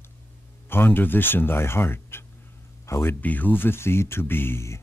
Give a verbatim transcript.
Ponder this in thy heart, how it behoveth thee to be.